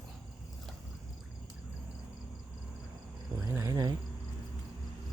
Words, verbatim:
ไหนไหนไหน